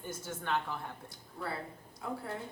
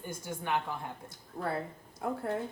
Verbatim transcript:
it's just not gonna happen. Right. Okay.